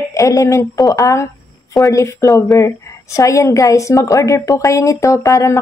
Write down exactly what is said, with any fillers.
element po ang four leaf clover. So, ayan guys, mag-order po kayo nito para